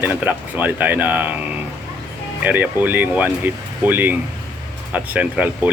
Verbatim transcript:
ng truck, sumali tayo ng area pooling, one hit pooling at central pooling.